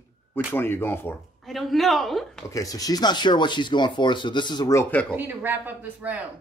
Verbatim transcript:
Which one are you going for? I don't know. Okay, so she's not sure what she's going for, so this is a real pickle. We need to wrap up this round.